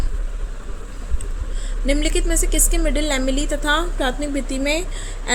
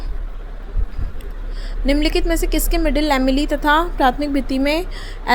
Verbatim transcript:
निम्नलिखित में से किसके मिडिल लैमेली तथा प्राथमिक भित्ति में